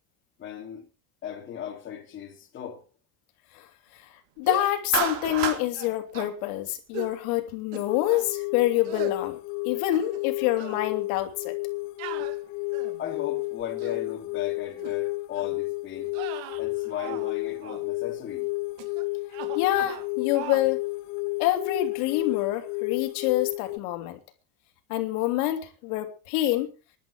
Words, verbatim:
when everything outside says stop. That something is your purpose. Your heart knows where you belong, even if your mind doubts it. I hope one day I look back at that, all this pain and smile knowing it was necessary. Yeah, you will. Every dreamer reaches that moment, and moment where pain